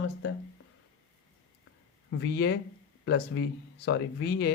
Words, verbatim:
वस्ता है V A plus we sorry V A